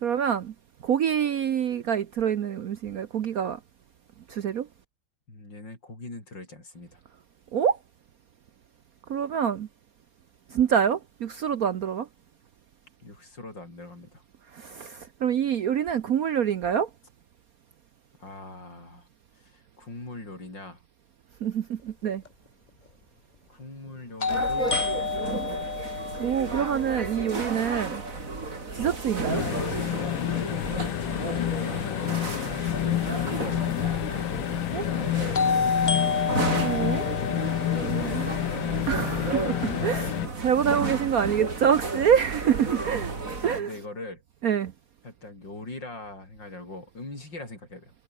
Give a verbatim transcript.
그러면 고기가 들어있는 음식인가요? 고기가 주재료? 음, 얘는 고기는 들어있지 않습니다. 어? 그러면 진짜요? 육수로도 안 들어가? 육수로도 안 들어갑니다. 그럼 이 요리는 국물 요리인가요? 아, 국물 요리냐? 네. 국물 요리. 오, 그러면은 이 요리는 디저트인가요? 잘못 알고 계신 거 아니겠죠, 혹시? 근데 이거를 네. 살짝 요리라 생각하지 말고 음식이라 생각해야 돼요.